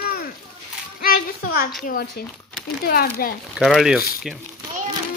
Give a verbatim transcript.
Эти сладкие очень. И твердые. Королевские.